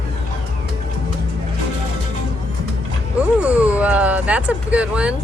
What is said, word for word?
Ooh, uh, that's a good one.